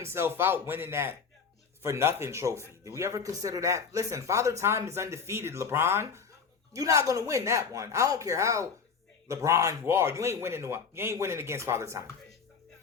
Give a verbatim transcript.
himself out winning that for nothing trophy. Did we ever consider that? Listen, Father Time is undefeated, LeBron. You're not going to win that one. I don't care how LeBron you are. You ain't winning the one. You ain't winning against Father Time.